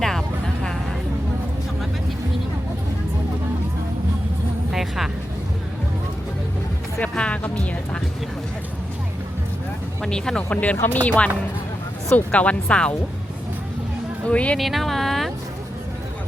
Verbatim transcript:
ดับนะคะไปค่ะเสื้อผ้าก็มีนะจ๊ะวันนี้ถนนคนเดินเขามีวันศุกร์กับวันเสาร์อุ้ยอันนี้น่ารัก